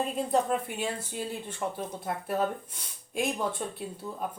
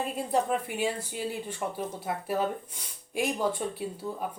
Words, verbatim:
কিন্তু আপনার ফিনান্সিয়ালি একটু সতর্ক থাকতে হবে। এই বছর কিন্তু